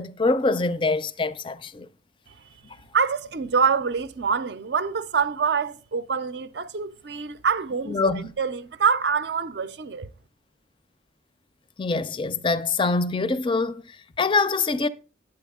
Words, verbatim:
purpose in their steps actually. I just enjoy village morning when the sunrise is openly touching field and homes Oh, gently without anyone rushing it. yes, yes, that sounds beautiful. And also city